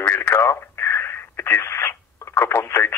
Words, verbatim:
real car. It is a compensated